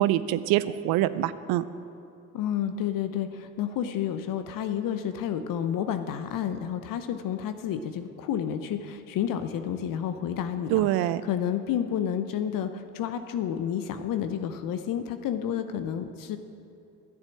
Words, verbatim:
脱离这接触活人吧。嗯。嗯，对对对，那或许有时候他一个是他有一个模板答案，然后他是从他自己的这个库里面去寻找一些东西，然后回答你啊，对，可能并不能真的抓住你想问的这个核心，它更多的可能是